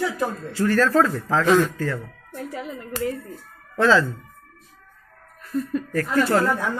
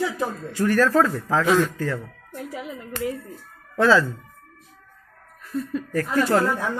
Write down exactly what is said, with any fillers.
চুড়িদার পরবে পার্কে দেখতে যাবো। ও দাদু একটু চলো।